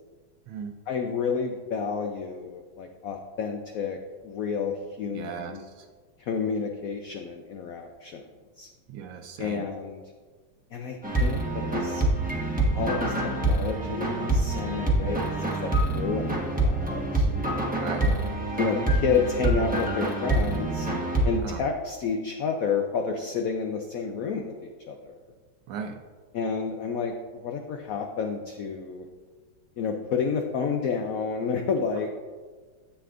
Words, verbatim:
Mhm. I really value, like, authentic, real human Yes. communication and interactions, Yeah, same. and and I think that this all this technology in so many ways is, like, ruining that. Right. You know, kids hang out with their friends and Uh-huh. text each other while they're sitting in the same room with each other, Right. and I'm like, "Whatever happened to, you know, putting the phone down?" Like